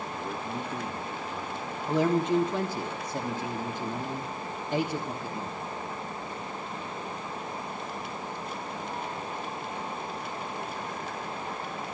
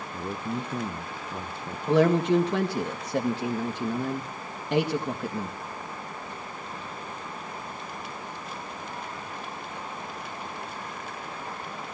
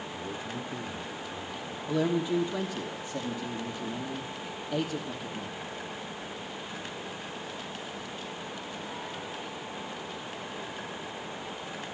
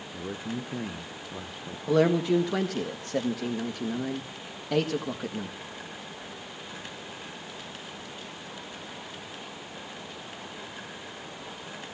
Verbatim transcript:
Palermo, June twentieth, seventeen ninety-nine, eight o'clock at night.